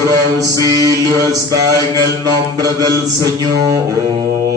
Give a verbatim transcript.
auxilio está en el nombre del Señor.